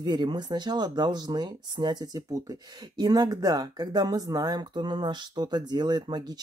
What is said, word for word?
двери, мы сначала должны снять эти путы. Иногда, когда мы знаем, кто на нас что-то делает магически,